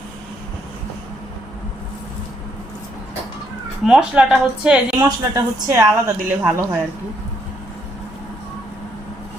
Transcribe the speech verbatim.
মশলাটা হচ্ছে যে মশলাটা হচ্ছে আলাদা দিলে ভালো হয় আর কি।